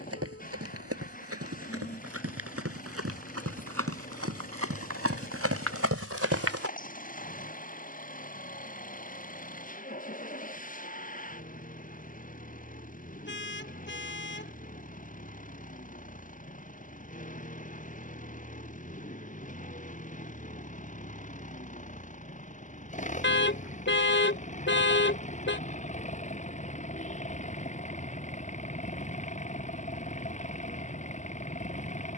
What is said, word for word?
(no speech)